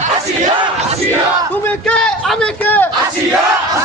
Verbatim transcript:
আসিয়া আসিয়া তুমি কে আমি কে আসিয়া